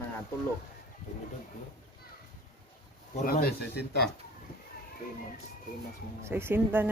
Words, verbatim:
Nangatulog. Tumidog ko. Four months, sesenta. three months. three months mga. sesenta na.